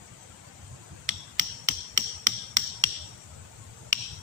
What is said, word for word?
(no speech)